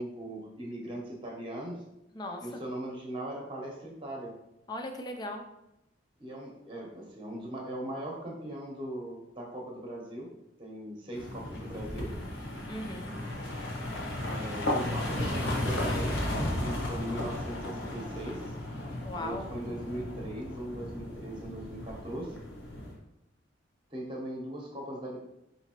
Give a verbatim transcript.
grupo de imigrantes italianos e o Nossa, seu nome original era Palestra Itália. olha que legal. E é, um, é, assim, é, um dos, ma- é o maior campeão do, da Copa do Brasil, tem seis Copas do Brasil. Uhum. Foi em mil novecentos e sessenta e seis, o outro Uau. foi em dois mil e três, um em dois mil e treze e um em dois mil e quatorze. Tem também duas Copas da,